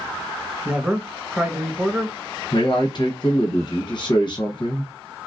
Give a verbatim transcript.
Never? cried the reporter. May I take the liberty to say something?